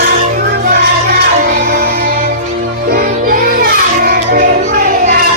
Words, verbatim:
(no speech)